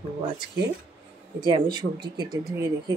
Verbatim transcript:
তো আজকে এই যে আমি সবজি কেটে ধুয়ে রেখে